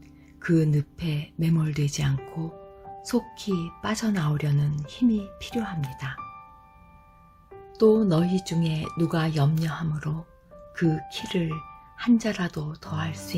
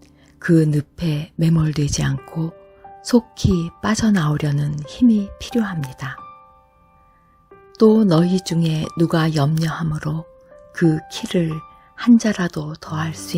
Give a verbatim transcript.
그 늪에 매몰되지 않고 속히 빠져나오려는 힘이 필요합니다. 또 너희 중에 누가 염려함으로 그 키를 한 자라도 더할 수